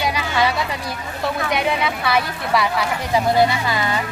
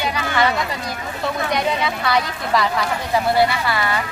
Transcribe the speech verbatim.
นะคะแล้วก็จะมีตัวกุญแจด้วยนะคะยี่สิบบาทค่ะถ้าเป็นจำมือเลยนะคะ